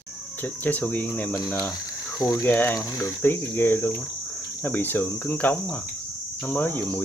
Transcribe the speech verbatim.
Trái sầu riêng này mình khui ra ăn không được, tiếc ghê luôn á. Nó bị sượng cứng cống à. Nó mới vừa mùi